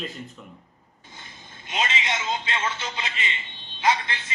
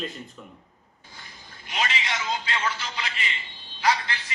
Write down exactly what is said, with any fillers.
విశ్లేషించుకుందాం. మోడీ గారు ఊపే ఒడదూపులకి నాకు తెలిసి